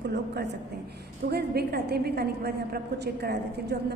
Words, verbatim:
लोग कर सकते हैं। तो गाइस बिक आते हैं, बिक आने के बाद यहाँ पर आपको चेक करा देते हैं जो अपना